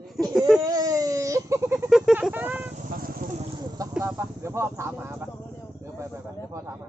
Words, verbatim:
ไปไปไปเดี๋ยวพ่อถามหาไปเดี๋ยวไปไปไปเดี๋ยวพ่อถามหา